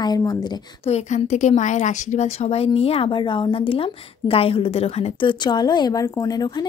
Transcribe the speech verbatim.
মায়ের মন্দিরে। তো এখান থেকে মায়ের আশীর্বাদ সবাই নিয়ে আবার রওনা দিলাম গায়ে হলুদের ওখানে। তো চলো এবার কনের ওখানে